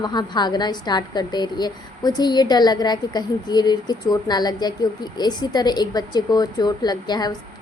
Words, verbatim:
वहाँ भागना स्टार्ट कर दे रही है। मुझे ये डर लग रहा है कि कहीं गिर गिर के चोट ना लग जाए, क्योंकि इसी तरह एक बच्चे को चोट लग गया है,